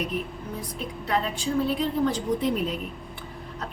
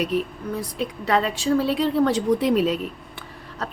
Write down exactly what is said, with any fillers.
Means एक direction मिलेगी और एक मजबूती मिलेगी। अब